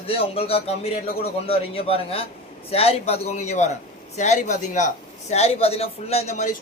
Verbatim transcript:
இது உங்களுக்காக கம்மி ரேட்டில் கூட கொண்டு வரீங்க பாருங்கள். சாரீ பார்த்துக்கோங்க. இங்கே பாருங்கள் சாரீ பார்த்தீங்களா, சாரீ பார்த்தீங்கன்னா ஃபுல்லாக இந்த மாதிரி